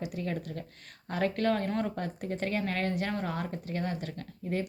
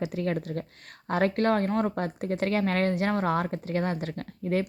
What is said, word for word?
கத்திரிக்காய் எடுத்துருக்கேன். அரை கிலோ வாங்கினா ஒரு பத்து கத்திரிக்காய் மேலே இருந்துச்சுன்னா ஒரு ஆறு கத்திரிக்காய் தான் எடுத்துருக்கேன். இதே